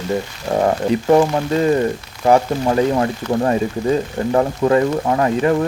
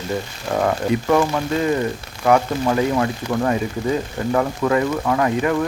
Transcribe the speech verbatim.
இப்போவும் வந்து காற்றும் மழையும் அடித்து கொண்டு தான் இருக்குது. இருந்தாலும் குறைவு. ஆனால் இரவு